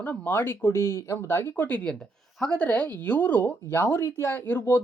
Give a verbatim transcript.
ಮಾಡಿಕೊಡಿ ಎಂಬುದಾಗಿ ಕೊಟ್ಟಿದೆಯಂತೆ. ಹಾಗಾದರೆ ಇವರು ಯಾವ ರೀತಿಯ ಇರ್ಬೋದು